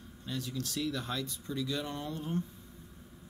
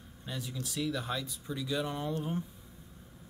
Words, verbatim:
And as you can see, the height's pretty good on all of them.